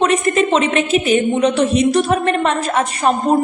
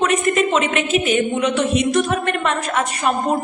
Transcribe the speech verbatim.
পরিস্থিতির পরিপ্রেক্ষিতে মূলত হিন্দু ধর্মের মানুষ আজ সম্পূর্ণ